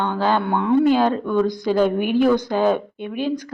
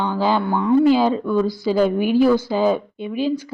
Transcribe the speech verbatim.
மாமியார் ஒரு சில வீடியோஸை எவிடன்ஸ்